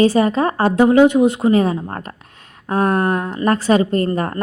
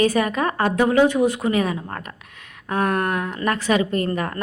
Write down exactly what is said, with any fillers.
వేసాక అద్దంలో చూసుకునేదన్నమాట. నాకు సరిపోయిందా